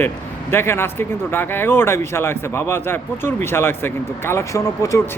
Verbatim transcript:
দেখেন আজকে কিন্তু ঢাকা এগারোটা বিশাল লাগছে, ভাবা যায় প্রচুর বিশাল লাগছে, কিন্তু কালেকশনও প্রচুর।